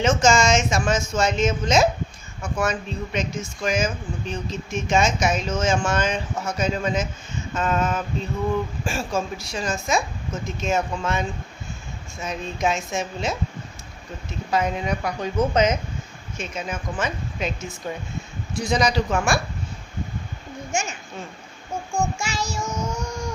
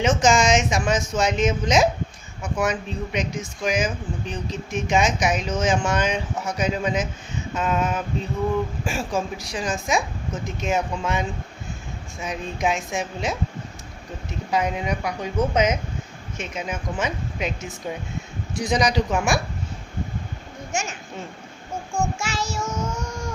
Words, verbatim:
Hello guys, আমাৰ ছোৱালীয়ে বুলে অকমান বিহু প্ৰেক্টিস কৰে বিহু গীত গায় কাইলৈ আমাৰ অহা কাইলৈ মানে বিহু কম্পিটিশন আছে গতিকে অকমান সাৰি গাইছে বুলে গতিকে পায়নে পাহৰিবও পাৰে সেইকাৰণে অকমান প্ৰেক্টিস কৰে দুজনাটো কোৱা মা দুজনা